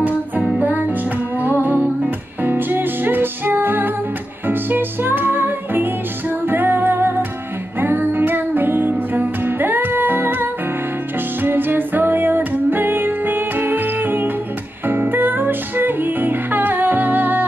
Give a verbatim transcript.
写下一首歌，能让你懂得这世界所有的美丽都是遗憾。